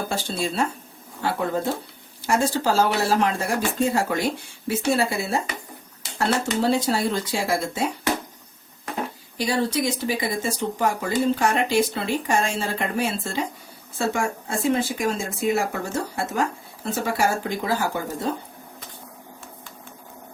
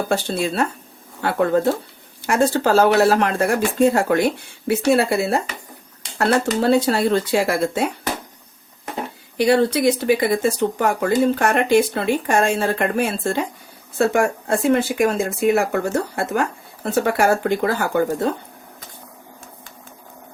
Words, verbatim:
ಕಪ್ಪಷ್ಟು ನೀರನ್ನ ಹಾಕೊಳ್ಬೋದು. ಆದಷ್ಟು ಪಲಾವ್ಗಳೆಲ್ಲ ಮಾಡಿದಾಗ ಬಿಸಿನೀರು ಹಾಕೊಳ್ಳಿ. ಬಿಸಿನೀರು ಹಾಕೋದ್ರಿಂದ ಅನ್ನ ತುಂಬಾನೇ ಚೆನ್ನಾಗಿ ರುಚಿಯಾಗುತ್ತೆ. ಈಗ ರುಚಿಗೆ ಎಷ್ಟು ಬೇಕಾಗುತ್ತೆ ಅಷ್ಟು ಉಪ್ಪು ಹಾಕೊಳ್ಳಿ. ನಿಮ್ ಖಾರ ಟೇಸ್ಟ್ ನೋಡಿ, ಖಾರ ಏನಾದ್ರು ಕಡಿಮೆ ಅನ್ಸಿದ್ರೆ ಸ್ವಲ್ಪ ಹಸಿಮೆಣಸಿನಕಾಯಿ ಒಂದೆರಡು ಸೀಳು ಹಾಕೊಳ್ಬೋದು, ಅಥವಾ ಒಂದ್ ಸ್ವಲ್ಪ ಖಾರದ ಪುಡಿ ಕೂಡ ಹಾಕೊಳ್ಬೋದು.